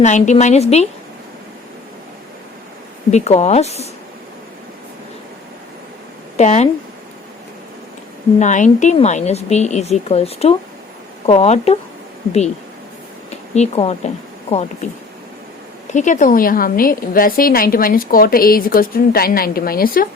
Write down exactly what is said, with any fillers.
ninety minus b? Because tan ninety minus b is equals to cot b. ये cot है, cot b. ठीक है, तो यहाँ हमने वैसे ही ninety minus cot a is equals to tan ninety minus